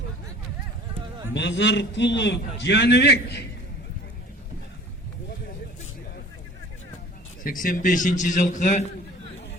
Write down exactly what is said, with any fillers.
Mazarkulov Canibek seksen beshinchi жылкы